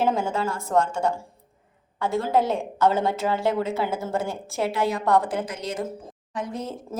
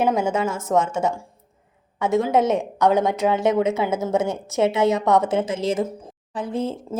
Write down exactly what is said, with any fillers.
എന്നതാണ് ആ സ്വാർത്ഥത. അതുകൊണ്ടല്ലേ അവൾ മറ്റൊരാളുടെ കൂടെ കണ്ടതും പറഞ്ഞ് ചേട്ടായി ആ പാവത്തിനെ തല്ലിയതും. അൽവി